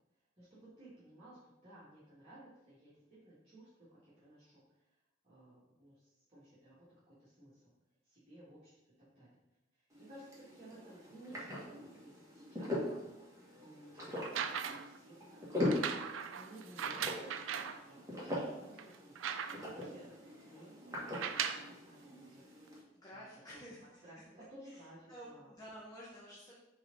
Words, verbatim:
Но чтобы ты понимал, что да, мне это нравится, я действительно чувствую, как я приношу, а, ну, с помощью этой работы какой-то смысл себе, обществу и так далее. Мне кажется, всё-таки об этом не меньше говорят сейчас. М, если не будем говорить про график, График. график, ну тоже график, Да, да. да, можно уже с